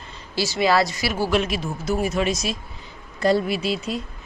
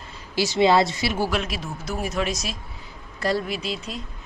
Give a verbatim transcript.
इसमें आज फिर गूगल की धूप दूंगी थोड़ी सी, कल भी दी थी।